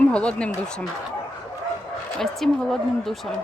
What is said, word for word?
голодним душам. Ось цим голодним душам.